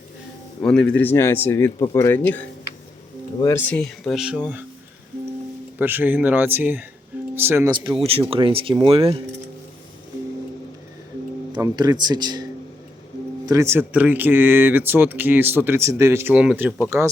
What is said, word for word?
Вони відрізняються від попередніх версій першого, першої генерації. Все на співучій українській мові. Там тридцять, тридцять три відсотки, сто тридцять дев'ять кілометрів показує.